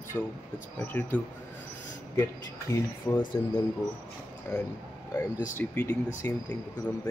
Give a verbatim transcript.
So it's better to get clean first and then go. And I'm just repeating the same thing because I'm